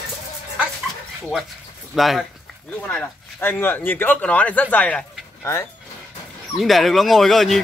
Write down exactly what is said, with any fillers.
Ui. Đây. Đây. Ví dụ con này là đây, người nhìn cái ức của nó này rất dày này. Đấy. Nhưng để được nó ngồi cơ, nhìn